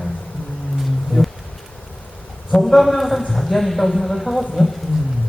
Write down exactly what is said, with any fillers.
음. 정답은 항상 자기 안에 있다고 생각을 하거든요. 음.